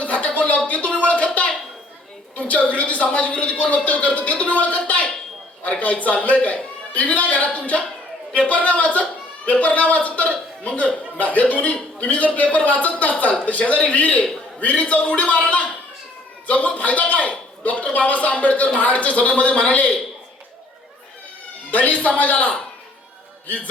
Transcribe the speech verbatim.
झाक्या कोण लावतो ते तुम्ही ओळखत नाही, तुमच्या विरोधी समाज विरोधी कोण वक्तव्य करतं ते तुम्ही ओळखत नाही. अरे काय चाललंय काय? टीव्ही नाही घरात तुमच्या, पेपर नाही वाचत, पेपर नाही वाचत तर मग हे दोन्ही तुम्ही जर पेपर वाचत नसताल तर शेजारी विहीर आहे, विहिरीत जाऊन उडी मारा ना, जगून फायदा काय? डॉक्टर बाबासाहेब आंबेडकर महाडच्या सभेमध्ये म्हणाले दलित समाजाला